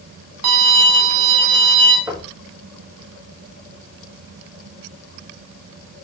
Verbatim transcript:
(no speech)